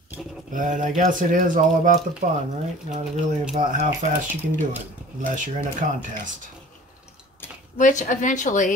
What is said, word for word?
But I guess it is all about the fun, right? Not really about how fast you can do it, unless you're in a contest. Which eventually